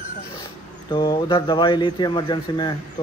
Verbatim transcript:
तो उधर दवाई ली थी इमरजेंसी में, तो